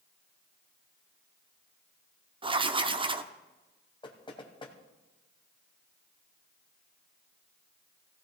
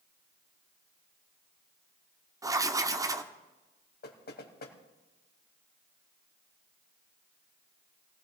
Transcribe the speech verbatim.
(no speech)